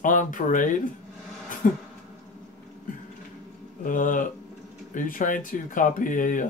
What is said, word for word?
On parade? uh, are you trying to copy a... Uh,